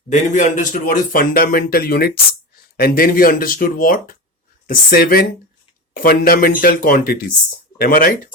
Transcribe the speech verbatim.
Then we understood what is fundamental units. And then we understood what? The seven fundamental quantities. Am I right?